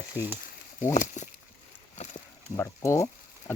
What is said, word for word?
si uy barko